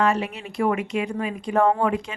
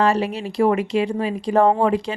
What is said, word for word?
അല്ലെങ്കിൽ എനിക്ക് ഓടിക്കായിരുന്നു, എനിക്ക് ലോങ് ഓടിക്കാൻ